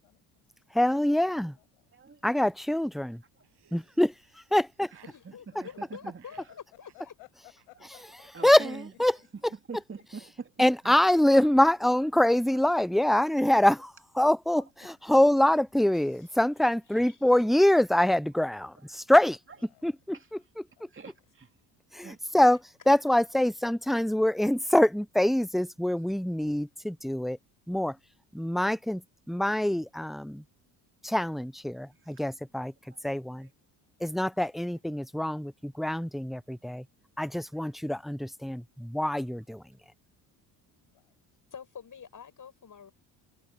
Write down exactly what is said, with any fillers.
Hell yeah. I got children. Okay. And I live my own crazy life. Yeah, I done had a whole whole lot of periods. Sometimes three, four years I had to ground straight. So that's why I say sometimes we're in certain phases where we need to do it more. My con- my um, challenge here, I guess if I could say one, is not that anything is wrong with you grounding every day. I just want you to understand why you're doing it.